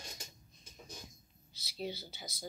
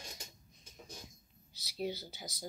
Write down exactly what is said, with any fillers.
Excuse the test.